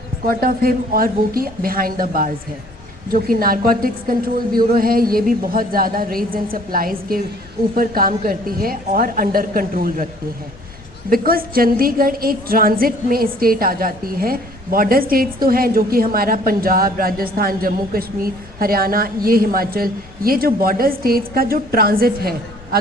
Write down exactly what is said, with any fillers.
Cot of him और वो की बिहाइंड द बार्स है, जो कि नारकोटिक्स कंट्रोल ब्यूरो है। ये भी बहुत ज़्यादा रेट्स एंड सप्लाईज़ के ऊपर काम करती है और अंडर कंट्रोल रखती है। बिकॉज चंडीगढ़ एक ट्रांजिट में स्टेट आ जाती है। बॉर्डर स्टेट्स तो हैं जो कि हमारा पंजाब, राजस्थान, जम्मू कश्मीर, हरियाणा, ये हिमाचल, ये जो बॉर्डर स्टेट्स का जो ट्रांजिट है